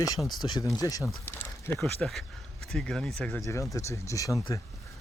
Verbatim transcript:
sto siedemdziesiąt, jakoś tak w tych granicach za dziewiąty czy dziesiąty